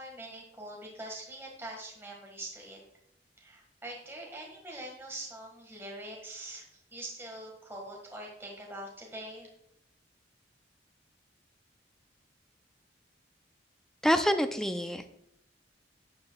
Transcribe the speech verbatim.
more meaningful because we attach memories to it. Are there any millennial song lyrics you still quote or think about today? Definitely.